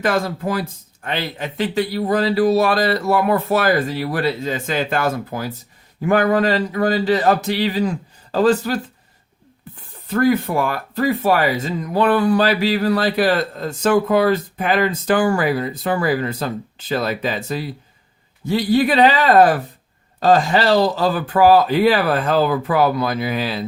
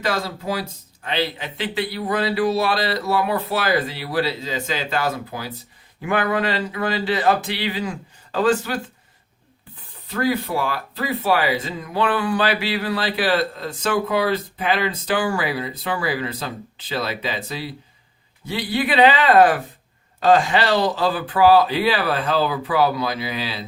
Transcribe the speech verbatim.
thousand points, I, I think that you run into a lot of a lot more flyers than you would at, say, one thousand points. You might run in, run into up to even a list with three fly, three flyers, and one of them might be even like a, a Sokar's patterned Storm Raven, Storm Raven or some shit like that. So you, you, you could have a hell of a pro, you could have a hell of a problem on your hands.